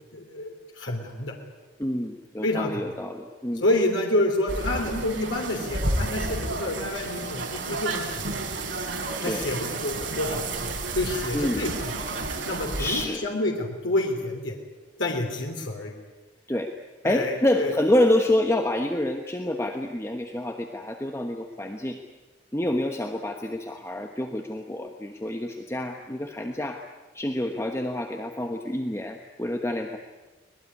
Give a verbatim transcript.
很难的，嗯，有道理非常难。有道理，嗯。所以呢，就是说他能够一般的写，看他写的字儿歪歪扭扭，不正不齐，他写对。的就不多了，所以写的内嗯。容那么读是是。相对讲多一点点，但也仅此而已。对，哎，哎，那很对。多人都说要把一个人真的把这个语言给学好，得把他丢到那个环境。你有没有想过把自己的小孩儿丢回中国？比如说一个暑假、一个寒假，甚至有条件的话给他放回去一年，为了锻炼他